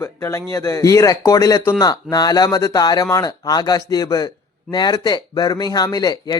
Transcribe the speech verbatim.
തിളങ്ങിയത്. ഈ റെക്കോർഡിലെത്തുന്ന നാലാമത് താരമാണ് ആകാശ് ദീപ്. നേരത്തെ ബർമിംഗ്ഹാമിലെ